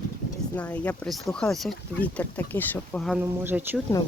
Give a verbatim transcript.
Не знаю, я прислухалася, вітер такий, що погано може чутно.